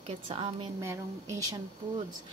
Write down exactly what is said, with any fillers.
Sa amin, merong Asian foods.